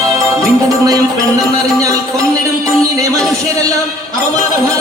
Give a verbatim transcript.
നിന്റെ നിർണയം പെണ്ണെന്നറിഞ്ഞാൽ കൊന്നിടും കുഞ്ഞിനെ മനുഷ്യരെല്ലാം അപമാന